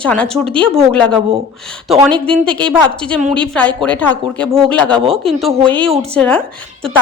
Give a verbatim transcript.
চানাচুর দিয়ে ভোগ লাগাবো। তো অনেক দিন থেকেই ভাবছি যে মুড়ি ফ্রাই করে ঠাকুরকে ভোগ লাগাবো, কিন্তু হয়েই উঠছে না। তো